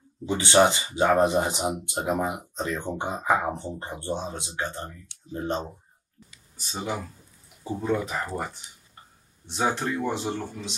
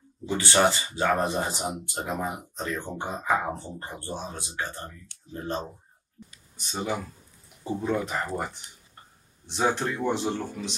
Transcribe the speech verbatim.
قدسات زعما زاهسان سجما ريكم كا عامهم كحبزوها بزقاتامي لله. سلام كبرات أحوات ذات ريواز اللهم